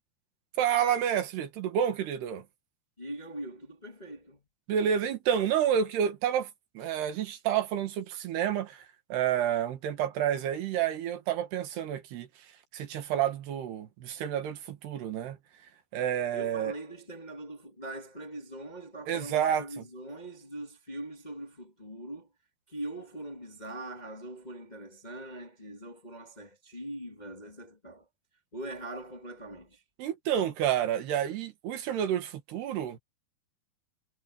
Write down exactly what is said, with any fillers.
Fala, mestre, tudo bom, querido? Diga, Will, tudo perfeito. Beleza, então, não, eu que eu tava, é, a gente tava falando sobre cinema, é, um tempo atrás aí, e aí eu tava pensando aqui, que você tinha falado do, do Exterminador do Futuro, né? Eu É, falei do Exterminador do Fu- das previsões, eu estava falando das exato. previsões dos filmes sobre o futuro, que ou foram bizarras, ou foram interessantes, ou foram assertivas, etc e tal. Ou erraram completamente. Então, cara, e aí o Exterminador do Futuro.